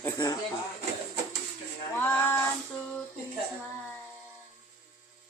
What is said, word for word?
One, two, three, smile.